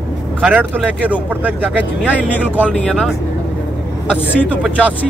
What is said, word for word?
खरड़ तो लेके रोपड़ तक जाके जिन्नियां इलीगल कॉलोनी है ना अस्सी तो पचासी